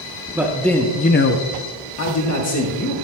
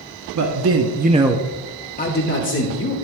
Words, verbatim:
But then, you know, I did not send you